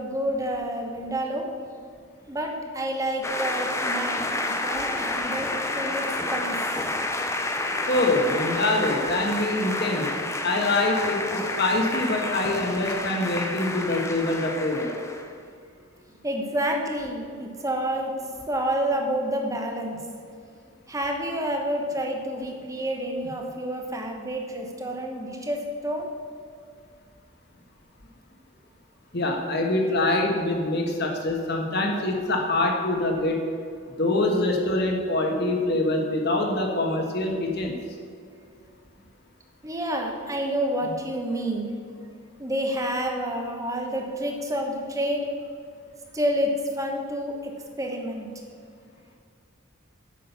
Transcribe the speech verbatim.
good uh, vindalo, but I like uh, oh, vindalo can be intense. I like it spicy, but I understand waiting to the table the food. Exactly, it's all it's all about the balance. Have you ever tried to recreate any of your favorite restaurant dishes at home? Yeah, I will try with mixed success. Sometimes it's a hard to the get those restaurant quality flavors without the commercial kitchens. Yeah, I know what you mean. They have uh, all the tricks of the trade. Still, it's fun to experiment.